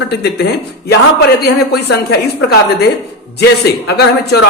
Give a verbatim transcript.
Trick देखते हैं। यहां पर यदि हमें कोई संख्या इस प्रकार दे दे, जैसे अगर हमें चौरासी